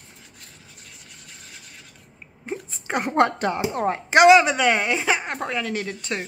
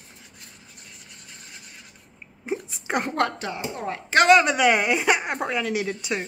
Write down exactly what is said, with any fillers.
It's got one done. All right, go over there. I probably only needed two.